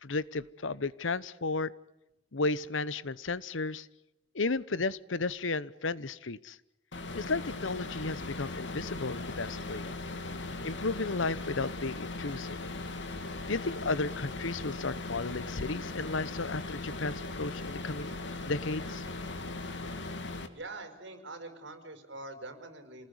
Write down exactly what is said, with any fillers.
predictive public transport, waste management sensors, even pedes- pedestrian friendly streets. It's like technology has become invisible in the best way, improving life without being intrusive. Do you think other countries will start modeling cities and lifestyle after Japan's approach in the coming decades? Yeah, I think other countries are definitely